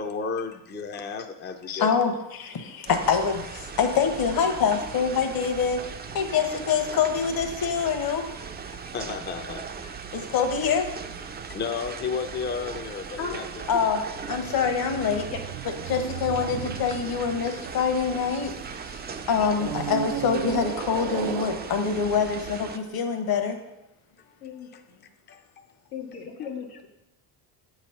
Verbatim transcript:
word you have as we get. Oh, I, I would. I thank you. Hi, Pastor. Hi, David. Hey, Jessica. Is Kobe with us too, or no? Is Kobe here? No, he wasn't here earlier. Oh, uh, I'm sorry I'm late. But Jessica, I wanted to tell you you were missed Friday night. Um, I, I was told you had a cold and you were under the weather, so I hope you're feeling better. Thank you. Thank you.